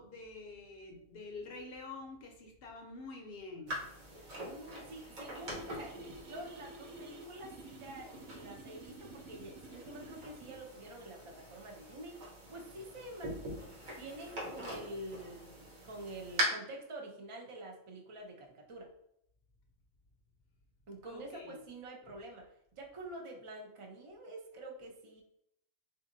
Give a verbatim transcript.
de, del Rey León, que sí estaba muy bien. Sí, sí, yo las dos películas sí ya las he visto porque es que no creo que sí ya lo tuvieron en la plataforma de Disney. Pues sí se mantienen con el, con el contexto original de las películas de caricatura. Con okay. Eso pues sí no hay problema. Ya con lo de Blancanieves creo que sí